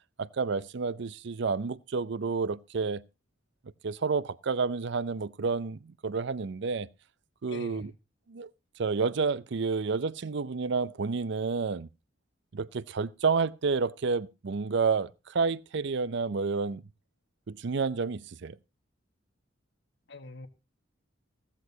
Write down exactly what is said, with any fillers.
아까 말씀하듯이 좀 암묵적으로 이렇게, 이렇게 서로 바꿔가면서 하는 뭐 그런 거를 하는데 그 네. 저 여자 그 여자친구분이랑 본인은 이렇게 결정할 때 이렇게 뭔가 크라이테리어나 뭐 이런 그 중요한 점이 있으세요? 음.